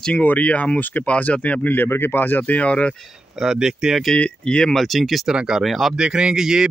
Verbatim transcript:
Mulching हो रही है, हम उसके पास जाते हैं, अपनी लेबर के पास जाते हैं और देखते हैं कि ये मल्चिंग किस तरह कर रहे हैं। आप देख रहे हैं कि ये